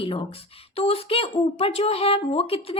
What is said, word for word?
logs, तो उसके ऊपर जो है वो कितने